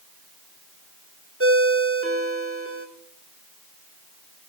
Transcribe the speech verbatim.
(no speech)